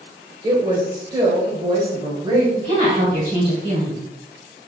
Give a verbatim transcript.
It was still the voice of a rage. You cannot help your change of feeling.